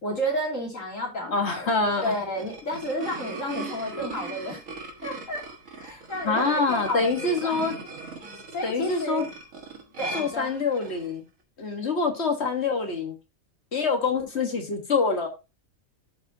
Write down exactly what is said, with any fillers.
我觉得你想要表达的，哦、对，你只是让你让你成为更好的人。啊，等于是说，等于是说，做三六零，嗯，如果做三六零，也有公司其实做了，